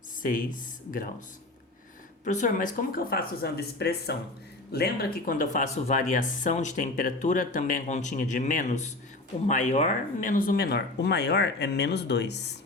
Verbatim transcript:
seis graus. Professor, mas como que eu faço usando expressão? Lembra que quando eu faço variação de temperatura, também a continha de menos? O maior menos o menor. O maior é menos dois.